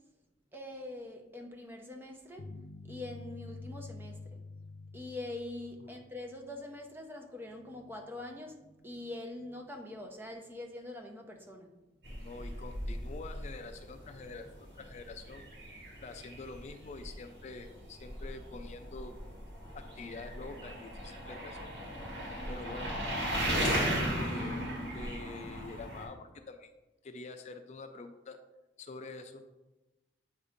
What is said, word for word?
eh, en primer semestre y en mi último semestre. Y, y entre esos dos semestres transcurrieron como cuatro años y él no cambió, o sea, él sigue siendo la misma persona. No, y continúa generación tras generación tras generación haciendo lo mismo y siempre, siempre poniendo actividades locas y difíciles de hacer. Pero bueno, eh, eh, llamaba porque también quería hacerte una pregunta sobre eso.